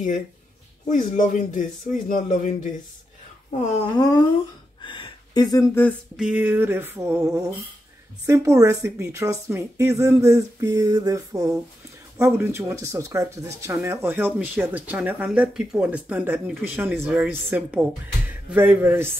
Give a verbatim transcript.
here. Who is loving this? Who is not loving this? Uh-huh. Isn't this beautiful? Simple recipe, trust me. Isn't this beautiful? Why wouldn't you want to subscribe to this channel or help me share this channel and let people understand that nutrition is very simple. Very, very simple.